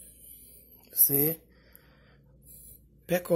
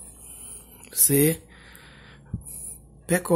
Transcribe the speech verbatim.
See? Back